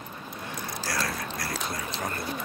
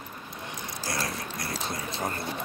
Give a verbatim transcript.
And, and it clears under the